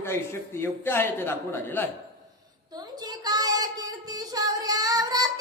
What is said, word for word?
काही शक्ती युक्त आहे ते दाखवून आलेला आहे. तुमची काय कीर्ती शौर्य